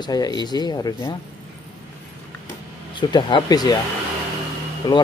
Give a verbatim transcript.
Saya isi harusnya sudah habis ya.